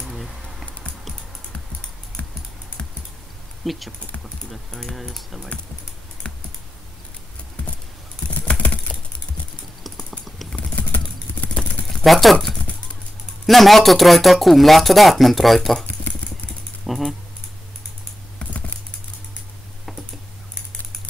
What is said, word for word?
Nie. Митча попка куда-то, а я доставать. Látod? Nem hatott rajta a kum, látod? Átment rajta. Uh-huh.